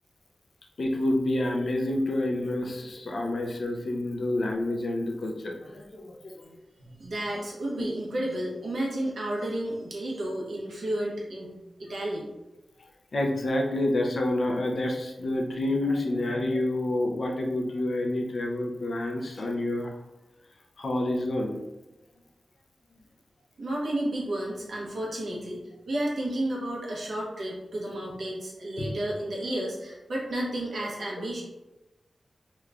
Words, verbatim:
It would be amazing to immerse uh, myself in the language and the culture. That would be incredible. Imagine ordering gelato in fluent in Italian. Exactly, that's how, uh, that's the dream scenario. What about you? Any travel plans on your horizon? Not any big ones, unfortunately. We are thinking about a short trip to the mountains later in the years, but nothing as ambitious.